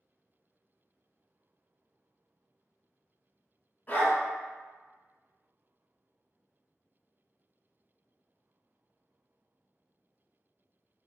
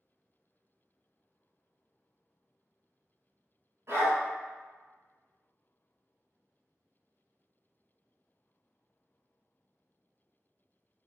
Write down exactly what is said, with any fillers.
(no speech)